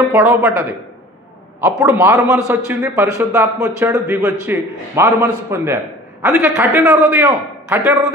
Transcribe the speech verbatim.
పొడవబడ్డది. అప్పుడు మారు మనసు వచ్చింది, పరిశుద్ధాత్మ వచ్చాడు, దిగొచ్చి మారు మనసు పొందారు. అందుకే కఠిన హృదయం కఠిన